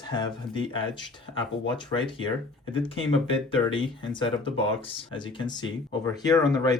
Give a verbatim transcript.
have the Edged Apple Watch right here. It did came a bit dirty inside of the box, as you can see. Over here on the right